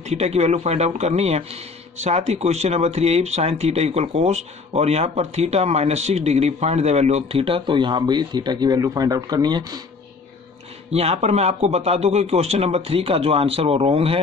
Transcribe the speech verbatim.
Theta की value find out करनी है। साथ ही question number three if sine theta equal कोस, और यहाँ पर theta minus six degree find the value of theta, तो यहाँ भी थीटा की वैल्यू फाइंड आउट करनी है। यहाँ पर मैं आपको बता दूं कि क्वेश्चन नंबर थ्री का जो आंसर वो रॉन्ग है।